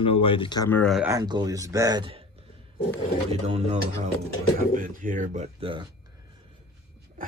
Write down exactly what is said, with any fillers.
I don't know why the camera angle is bad. I really don't know how what happened here, but uh,